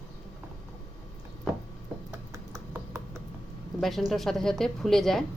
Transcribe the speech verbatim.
বেসনটার সাথে সাথে ফুলে যায়।